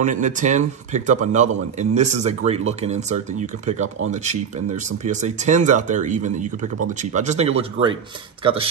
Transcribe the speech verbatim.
it in a tin, picked up another one. And this is a great looking insert that you can pick up on the cheap. And there's some P S A tens out there even that you can pick up on the cheap. I just think it looks great. It's got the